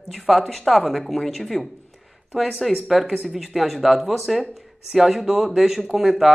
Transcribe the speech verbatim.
de fato estava, né, como a gente viu. Então é isso aí, espero que esse vídeo tenha ajudado você. Se ajudou, deixe um comentário.